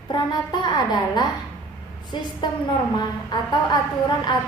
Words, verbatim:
Pranata adalah sistem norma atau aturan-aturan